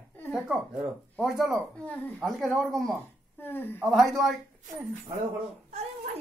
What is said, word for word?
देखो और चलो हल्के से और घूमो अब हाई दो आई खड़ो खड़ो।